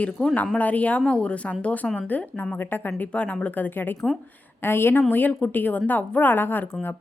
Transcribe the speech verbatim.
இருக்கும். நம்மள அறியாமல் ஒரு சந்தோஷம் வந்து நம்மக்கிட்ட கண்டிப்பாக நம்மளுக்கு அது கிடைக்கும். ஏன்னா முயல் குட்டிகள் வந்து அவ்வளோ அழகாக இருக்குங்க.